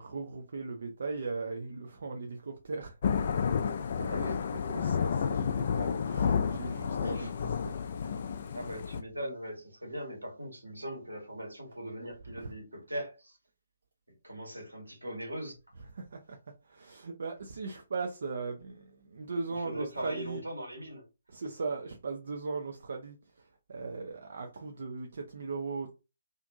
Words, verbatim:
regrouper le bétail, euh, ils le font en hélicoptère. Ouais, tu m'étonnes, ouais, ce serait bien, mais par contre, il me semble que la formation pour devenir pilote d'hélicoptère commence à être un petit peu onéreuse. Bah, si je passe euh, deux ans en Australie, longtemps dans les mines. C'est ça, je passe deux ans en Australie euh, à coût de quatre mille euros